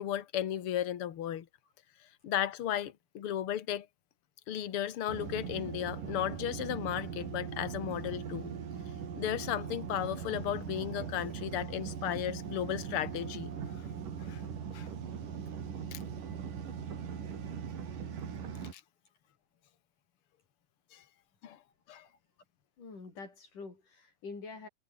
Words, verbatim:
work anywhere in the world. That's why global tech leaders now look at India not just as a market but as a model too. There's something powerful about being a country that inspires global strategy. Hmm, that's true. India